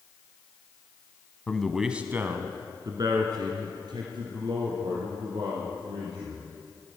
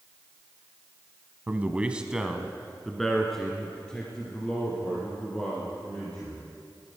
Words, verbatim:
From the waist down, the barricade had protected the lower part of the wall from injury.